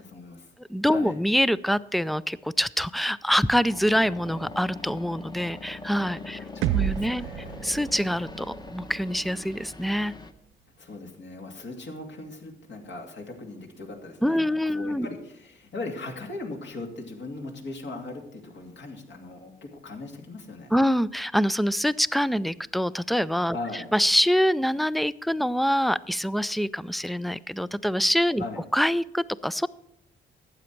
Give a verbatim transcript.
どう見えるかっていうのは結構ちょっと測りづらいものがあると思うので、はい。そういうね、数値があると目標にしやすいですね。そうですね。まあ、数値を目標にするってなんか再確認できて良かったですうんね。こうやっうんうん。ぱりやっぱり測れる目標って自分のモチベーション上がるっていうところに関してあの、結構関連してきますよね。うん、あの、その数値関連でいくと、例えば、ま、はい。週ななで行くのは忙しいかもしれないけど、例えば週にはい。ごかい行くとか、そ